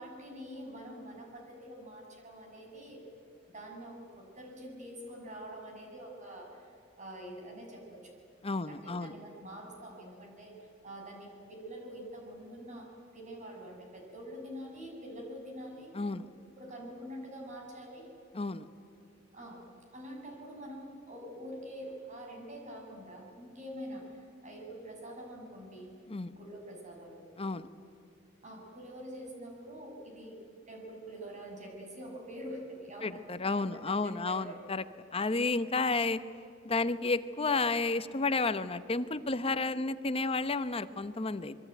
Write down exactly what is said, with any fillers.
వాటిని మనం మన పద్ధతిలో మార్చడం అనేది దాన్ని ఒక కొత్త రుచిని తీసుకొని రావడం అనేది ఒక ఆహ్, ఇదిగానే చెప్పొచ్చు. అవును. అంటే అవును. దాన్ని మనం మారుస్తాం. ఎందుకంటే ఆహ్, దాన్ని పిల్లలు ఇంతకు ముందున్న తినేవాళ్ళు అంటే పెద్దోళ్ళు తినాలి, పిల్లలు తినాలి. అవును. ఇప్పుడు కనుక్కున్నట్టుగా మార్చాలి. అవును. ఆ! అలాంటప్పుడు మనం ఊ ఊరికే ఆ రెండే కాకుండా ఇంకేమైనా ఆహ్, ఇప్పుడు ప్రసాదం అనుకోండి, హ్మ్. గుళ్ళో ప్రసాదాలు. అవును. ఆ! పులిహోర చేసినప్పుడు ఇది టెంపుల్ పులిహోర అని చెప్పేసి ఒక పేరు ఉంటది. అవునా? పెడతారు. అవును. తప్పకుండా అవును. చెప్పాలి. అవును. కరెక్ట్. అది ఇంకా దానికి ఎక్కువ ఇష్టపడేవాళ్ళున్నారు. టెంపుల్ పులిహారని తినేవాళ్ళే ఉన్నారు కొంతమందైతే.